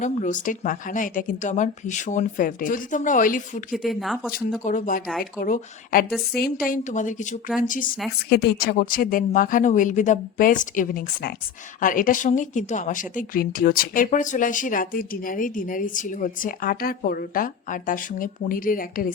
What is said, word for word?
Roasted makhana, এটা কিন্তু আমার ভীষণ ফেভারিট। যদি তোমরা অয়েলি ফুড খেতে না পছন্দ করো বা ডায়েট করো, অ্যাট দ্য সেম টাইম তোমাদের কিছু ক্রাঞ্চি স্ন্যাক্স খেতে ইচ্ছা করছে, দেন মাখানো will be the best evening snacks. আর এটার সঙ্গে কিন্তু আমার সাথে গ্রিন টিও ছিল। এরপরে চলে আসি রাতের ডিনারে। ডিনারে ছিল হচ্ছে আটার পরোটা আর তার সঙ্গে পনিরের একটা